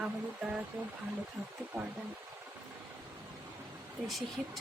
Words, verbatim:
আমাদের দ্বারা কেউ ভালো থাকতে পারবে না। তাই সেক্ষেত্রে